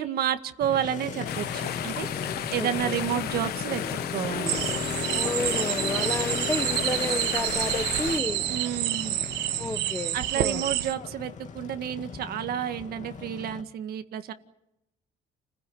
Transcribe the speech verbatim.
మార్చుకోవాలనే చెప్పొచ్చు. అంటే ఏదన్నా రిమోట్ జాబ్స్ వెతుక్కోవాలి. అవునవును. అలా అంటే ఇంట్లోనే ఉంటారు కాబట్టి హ్మ్. ఓకే. అట్లా ఆ! రిమోట్ జాబ్స్ వెతుక్కుంటే నేను చాలా ఏంటంటే ఫ్రీలాన్సింగ్ ఇట్లా చ